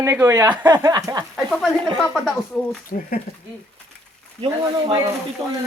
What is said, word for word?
ni Kuya. Ay, pa pala nagpapadaus-us. Yung ano, may pitong